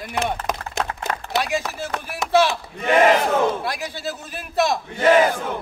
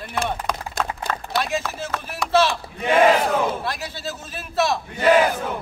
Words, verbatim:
धन्यवाद. नागेश शिंदे गुरुजींचा विजय असो. नागेश शिंदे गुरुजींचा विजय असो.